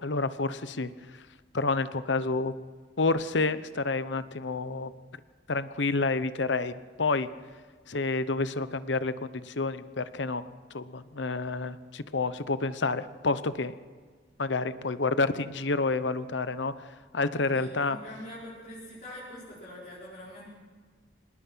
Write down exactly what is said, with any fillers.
allora forse sì, però nel tuo caso forse starei un attimo tranquilla, eviterei. Poi se dovessero cambiare le condizioni, perché no? Insomma, eh, si può, si può pensare, posto che magari puoi guardarti in giro e valutare, no? Altre realtà. La mia perplessità è questa, te la chiedo veramente.